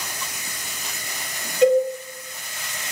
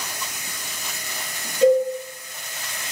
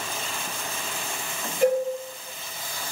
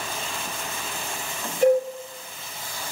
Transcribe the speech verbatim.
(no speech)